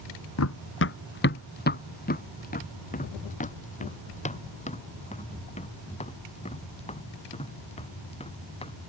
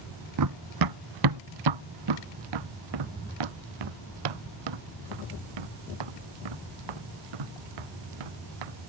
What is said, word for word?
(no speech)